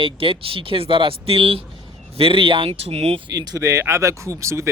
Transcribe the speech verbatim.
get chickens that are still very young to move into the other coops with the